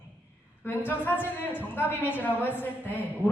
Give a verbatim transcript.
왼쪽 사진을 정답 이미지라고 했을 때